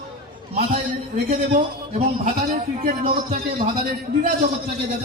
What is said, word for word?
মাথায় রেখে দেব এবং ভাতারের ক্রিকেট জগৎটাকে, ভাতারের ক্রীড়া জগৎটাকে